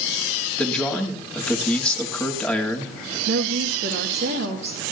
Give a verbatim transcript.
The drawing of the piece of curved iron. No use but ourselves.